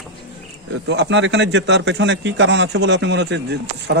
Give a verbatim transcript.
তো আপনার এখানে জেতার পেছনে কি কারণ আছে বলে আপনি মনে হচ্ছে?